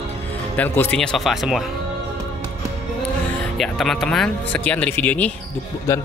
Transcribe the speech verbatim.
dan kursinya sofa semua. Ya teman-teman, sekian dari video ini dan